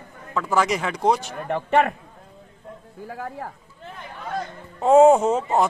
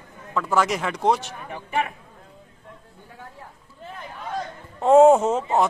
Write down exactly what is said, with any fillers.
पटपरा के head coach doctor लगा दिया। ओहो बहुत